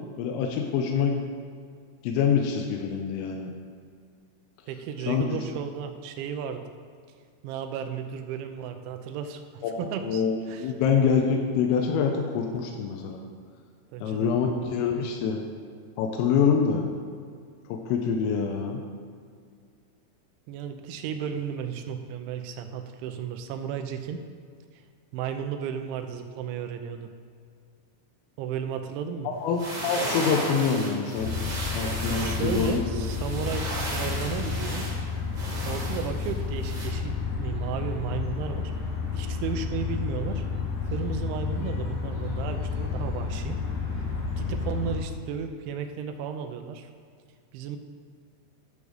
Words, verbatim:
Böyle açıp hoşuma giden bir çizgi filmdi yani. Peki Şu an Regular düşün. Show'da şeyi vardı. Ne haber müdür bölümü vardı. Hatırlar, hatırlar mısın? Ben gerçek, gerçek hayatta korkmuştum mesela. Yani Bence de. rüyama girmişti. Hatırlıyorum da. Çok kötüydü ya. Yani bir de şey bölümünü ben hiç unutmuyorum. Belki sen hatırlıyorsundur. Samurai Jack'in maymunlu bölüm vardı. Zıplamayı öğreniyordu. O bölümü hatırladın mı? Az, az çok hatırlıyorum şu an. Şöyle samuray ormana gidiyor. Ortada bakıyor ki değişik değişik ne, mavi maymunlar var. Hiç dövüşmeyi bilmiyorlar. Kırmızı maymunlar da bunlardan daha güçlü, daha vahşi. Gidip onları işte dövüp yemeklerini falan alıyorlar. Bizim